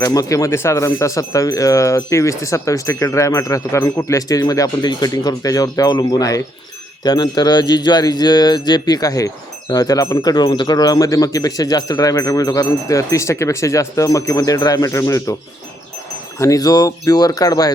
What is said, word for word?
मक्केमध्ये साधारणतः सत्तावीस तेवीस ते सत्तावीस टक्के ड्राय मॅटर राहतो, कारण कुठल्या स्टेजमध्ये आपण त्याची कटिंग करतो त्याच्यावरती अवलंबून आहे. त्यानंतर जी ज्वारी जे जे पीक आहे त्याला आपण कडोळा म्हणतो. कडोळामध्ये मक्कीपेक्षा जास्त ड्राय मॅटर मिळतो, कारण तीस टक्केपेक्षा जास्त मक्कीमध्ये ड्राय मॅटर मिळतो. आणि जो प्युअर कडबा आहे